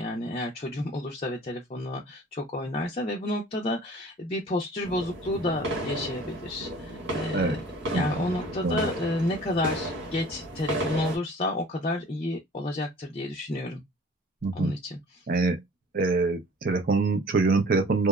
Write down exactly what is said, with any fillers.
Yani, eğer çocuğum olursa ve telefonla çok oynarsa ve bu noktada bir postür bozukluğu da yaşayabilir. Eee, Evet. yani, o Doğru. noktada, eee, ne kadar geç telefonu olursa o kadar iyi olacaktır diye düşünüyorum Hı onun hı. için. Yani, eee, telefonun çocuğunun telefonun